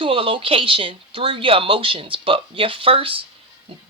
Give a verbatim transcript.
to a location through your emotions, but your first